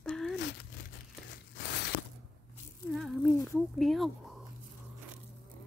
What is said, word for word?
ตาลมีลูกเดียว